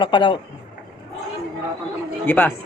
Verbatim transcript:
Pala. Gipas.